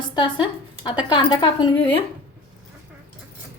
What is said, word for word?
मस्त असं आता कांदा कापून घेऊया.